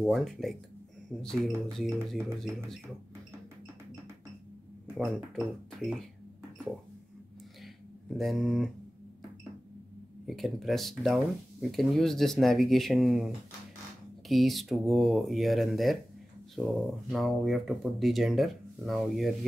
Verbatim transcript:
want like zero zero zero zero zero one two three four. Then you can press down. You can use this navigation keys to go here and there. So now we have to put the gender. Now here